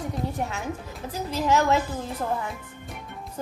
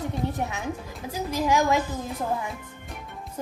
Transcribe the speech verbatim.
to finish your hand, but since we have white to use our hands.